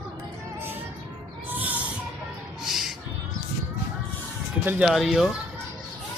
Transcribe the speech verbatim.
किधर जा रही हो?